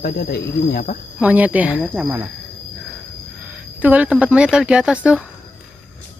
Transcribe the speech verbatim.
Tadi ada ini apa? Monyet ya? Monyetnya mana? Tuh kalau tempat monyet kalau di atas tuh.